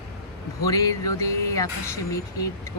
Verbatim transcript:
ভোরের রোদে আকাশে মেঘের